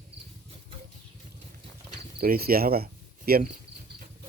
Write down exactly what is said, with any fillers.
ตัวนี้เสียเขากะเปลี่ยน